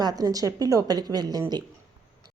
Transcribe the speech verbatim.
రాత్రని చెప్పి లోపలికి వెళ్ళింది.